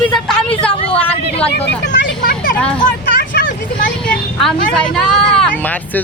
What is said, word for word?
পিজাটা আমি যাবো আর কিছু লাগবে না। মালিক মারতে আর কার সাহস দিছে মালিকের? আমি যাই না মারছে।